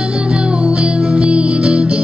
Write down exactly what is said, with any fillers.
(no speech)